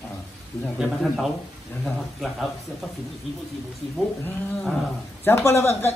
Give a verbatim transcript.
Ah, jangan tahu. Jangan kelak sibuk sibuk sibuk sibuk. Ah. Siapa lah